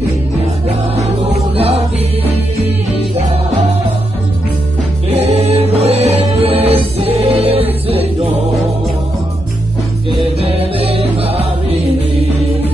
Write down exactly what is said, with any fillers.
me ha dado la vida. Qué bueno es el Señor, que me